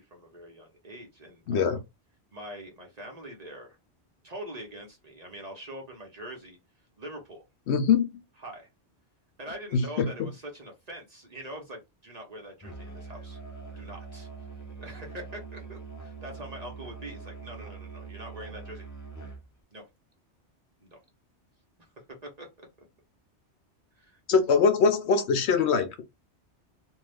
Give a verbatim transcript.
from a very young age. And yeah. um, my my family there, totally against me. I mean, I'll show up in my jersey, Liverpool. Mm-hmm. Hi. And I didn't know that it was such an offense. You know, it's like, do not wear that jersey in this house. Do not. That's how my uncle would be. He's like, no, no, no, no, no. You're not wearing that jersey. No. No. So uh, what's, what's, what's the schedule like?